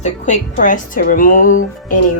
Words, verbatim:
The quick press to remove any